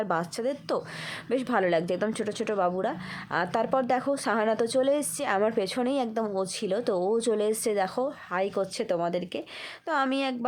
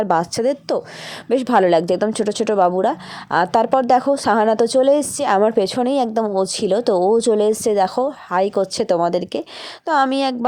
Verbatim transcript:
বাচ্চাদের তো বেশ ভালো লাগছে, একদম ছোটো ছোটো বাবুরা। আর তারপর দেখো সাহানা তো চলে এসছে, আমার পেছনেই একদম ও ছিল, তো ও চলে এসছে, দেখো হাই করছে তোমাদেরকে। তো আমি একবার